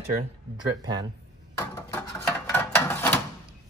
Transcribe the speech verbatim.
Turn drip pan.